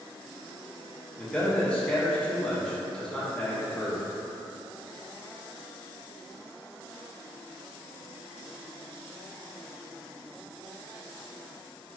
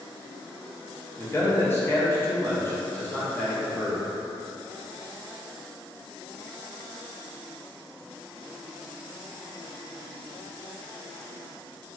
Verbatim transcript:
The gunner that scatters too much does not bag a bird.